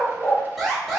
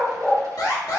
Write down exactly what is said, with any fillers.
(no speech)